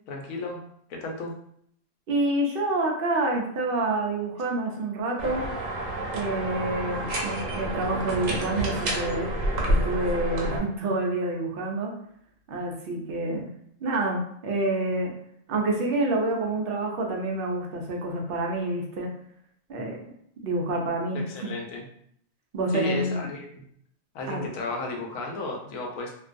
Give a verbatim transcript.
Tranquilo, ¿qué tal tú? Y yo acá estaba dibujando hace un rato, eh, este trabajo de dibujante, así que estuve todo el día dibujando. Así que nada, eh, aunque si bien lo veo como un trabajo, también me gusta hacer cosas para mí, ¿viste? Eh, dibujar para mí. Excelente. ¿Vos Sí, tenés... es alguien, alguien que ah, trabaja dibujando, yo pues